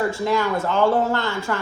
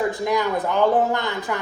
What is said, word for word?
church now is all online trying